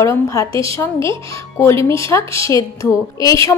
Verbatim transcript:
গরম ভাতের সঙ্গে কলমি শাক সেদ্ধ। এই